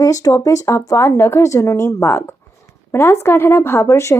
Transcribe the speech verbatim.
Stoppage આપવા નગરજનોની માંગ. બનાસકાંઠાના ભાભર શહેર